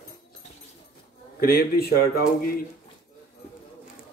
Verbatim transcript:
crepe की shirt आऊगी